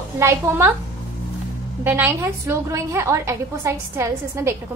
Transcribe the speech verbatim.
lipoma benign है, slow growing है और एडिपोसाइट सेल्स इसमें देखने को